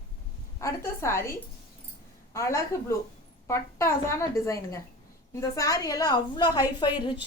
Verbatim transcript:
அடுத்த சாரி அழகு ப்ளூ, பட்டாசான டிசைனுங்க. இந்த சாரி எல்லாம் அவ்வளோ ஹைஃபை ரிச்